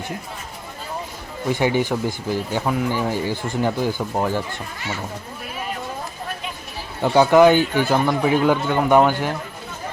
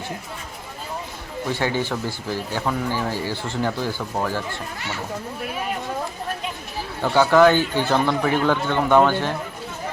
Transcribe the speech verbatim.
ওই সাইডে এসব বেশি পেয়ে যেত, এখন শুশুনিয়াতেও এসব পাওয়া যাচ্ছে মোটামুটি। তো কাকা এই চন্দন পেডিগুলার কীরকম দাম আছে?